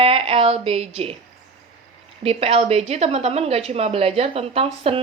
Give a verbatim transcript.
P L B J. Di P L B J teman-teman nggak cuma belajar tentang seni